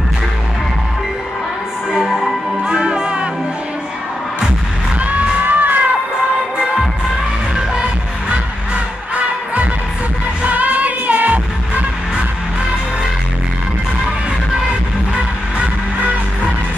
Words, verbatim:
(no speech)